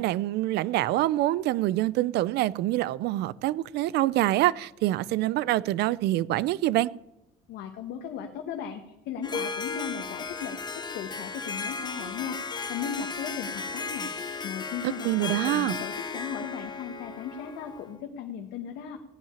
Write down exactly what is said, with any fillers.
Đảng lãnh đạo á, muốn cho người dân tin tưởng nè, cũng như là ủng hộ hợp tác quốc tế lâu dài á, thì họ sẽ nên bắt đầu từ đâu thì hiệu quả nhất vậy bạn? Ngoài công bố kết quả tốt đó bạn, thì lãnh đạo cũng nên là giải thích lợi ích cụ thể cho từng nhóm xã hội nha, và minh bạch cái quá trình hợp tác này. Mời chuyên Tất gia nhiên rồi học đó. và tổ chức xã hội bạn tham gia giám sát đó cũng giúp tăng niềm tin nữa đó.